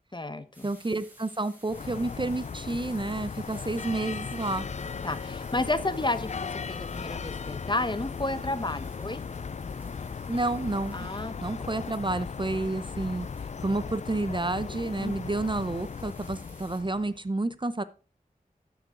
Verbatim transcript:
Certo. Então eu queria descansar um pouco e eu me permiti, né, ficar seis meses lá. Tá. Mas essa viagem que você fez a primeira vez pra Itália não foi a trabalho, foi? Não, não. Ah, Não tá. foi a trabalho, foi, assim, foi uma oportunidade, né, me Uhum. deu na louca, eu estava estava realmente muito cansada